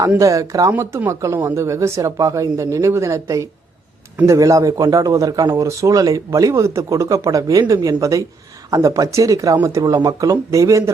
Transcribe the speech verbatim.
அந்த கிராமத்து மக்களும் வந்து வெகு சிறப்பாக இந்த நினைவு தினத்தை, இந்த விழாவை கொண்டாடுவதற்கான ஒரு சூழலை வழிவகுத்து கொடுக்கப்பட வேண்டும் என்பதை அந்த பச்சேரி கிராமத்தில் உள்ள மக்களும் தெய்வேந்திர